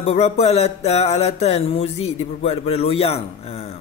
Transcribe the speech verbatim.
Beberapa alat, uh, alatan muzik diperbuat daripada loyang. Uh,